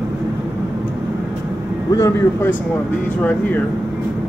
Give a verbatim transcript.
We're going to be replacing one of these right here